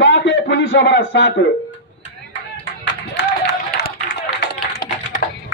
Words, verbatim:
ताकि पुलिस हमारा साथ है।